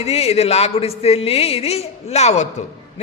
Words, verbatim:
ఇది ఇది లా గుడిస్తే లీ, ఇది లా ఒత్తు.